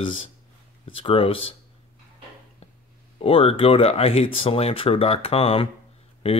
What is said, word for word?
it's gross. Or go to I hate cilantro dot com. Maybe